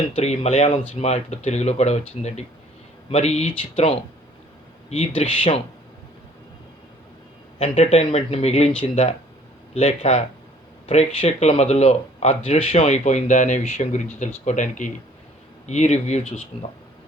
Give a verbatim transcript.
ఈ మలయాళం సినిమా ఇప్పుడు తెలుగులో కూడా వచ్చిందండి. మరి ఈ చిత్రం, ఈ దృశ్యం ఎంటర్టైన్మెంట్ని మిగిలించిందా లేక ప్రేక్షకుల మధ్యలో అదృశ్యం అయిపోయిందా అనే విషయం గురించి తెలుసుకోవడానికి ఈ రివ్యూ చూసుకుందాం.